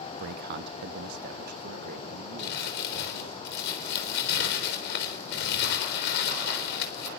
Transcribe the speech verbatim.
Brake Hunt had been established for a great many years.